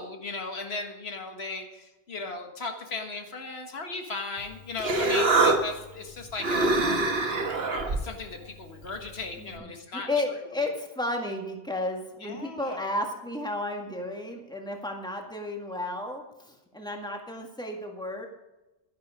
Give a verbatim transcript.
you know, and then, you know, they, you know, talk to family and friends. How are you? Fine. You know, I mean, that's, it's just like uh, something that people regurgitate, you know, and it's not true. It, it's funny because when people Yeah. ask me how I'm doing, and if I'm not doing well, and I'm not going to say the word